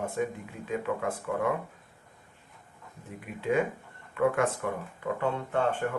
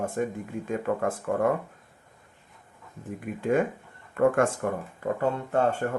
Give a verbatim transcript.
আছে ডিগ্রিতে প্রকাশ করো ডিগ্রিতে প্রকাশ করো প্রথমটা আসে